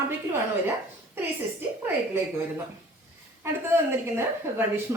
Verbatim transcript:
ഫാബ്രിക്കിലുമാണ് വരിക. Three sixty റേറ്റിലേക്ക് വരുന്നു. അടുത്തത് വന്നിരിക്കുന്നത് റഡിഷ്